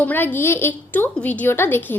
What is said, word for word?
তোমরা গিয়ে একটু ভিডিওটা দেখে